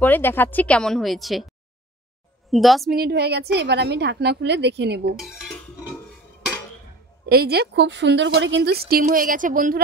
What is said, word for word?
পরে দেখাচ্ছি কেমন হয়েছে। দশ মিনিট হয়ে গেছে, এবার আমি ঢাকনা খুলে দেখে নেব। এই যে খুব সুন্দর করে কিন্তু স্টিম হয়ে গেছে বন্ধুরা।